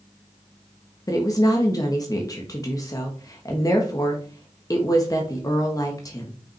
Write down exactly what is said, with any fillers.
But it was not in Johnny's nature to do so, and therefore it was that the Earl liked him.